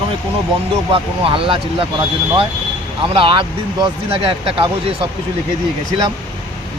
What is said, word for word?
কোনো বন্ধক বা কোনো হাল্লা চিল্লা করার জন্য নয়। আমরা আট দিন দশ দিন আগে একটা কাগজে সব কিছু লিখে দিয়ে গেছিলাম